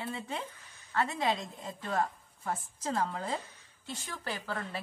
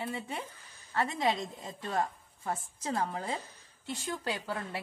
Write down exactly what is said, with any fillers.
എന്നിട്ട് അതിൻ്റെ അടി ഏറ്റവും ഫസ്റ്റ് നമ്മൾ ടിഷ്യൂ പേപ്പർ ഉണ്ടെങ്കിൽ